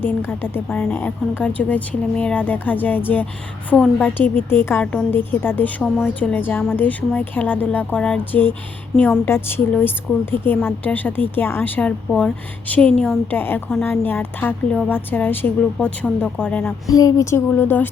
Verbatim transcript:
দিন কাটাতে পারে না। এখনকার যুগের ছেলেমেয়েরা দেখা যায় যে ফোন বা টিভিতে কার্টুন দেখে তাদের সময় চলে যায়। আমাদের সময় খেলাধুলা করার যে নিয়মটা ছিল স্কুল থেকে মাদ্রাসা থেকে আসার পর, সেই নিয়মটা এখন আর নেই। আর থাকলেও বাচ্চারা সেগুলো পছন্দ করে না। ছেলের বিচিগুলো দশ